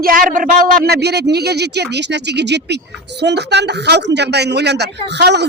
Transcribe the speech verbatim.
Әрбір балаларына береді, неге жетеді, еш нәрсеге жетпейді. Сондықтан да халықтың жағдайын ойлаңдар. Халық